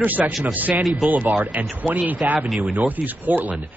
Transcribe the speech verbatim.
Intersection of Sandy Boulevard and twenty-eighth Avenue in Northeast Portland.